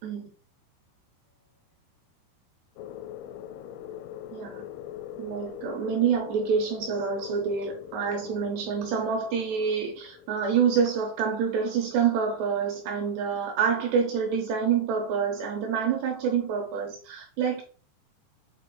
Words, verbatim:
Mm. Yeah, like uh, many applications are also there, uh, as you mentioned. Some of the uh, users of computer system purpose and the architecture designing purpose and the manufacturing purpose. Like